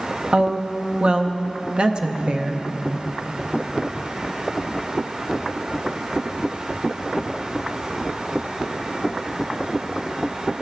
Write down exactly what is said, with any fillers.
Oh, well, that's unfair.